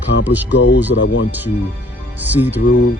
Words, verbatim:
accomplish goals that I want to see through